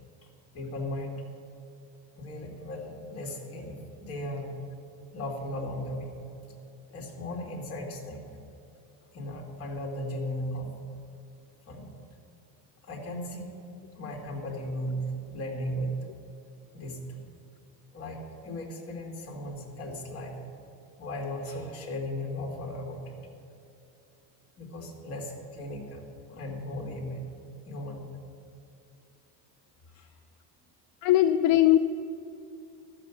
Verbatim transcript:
People might feel well less if they are laughing along the way. A small inside snack in a, under the genuine of fun. I can see my empathy rules blending with this too. Like you experience someone else's life while also sharing a offer about it. Because less clinical and more human. human. And it brings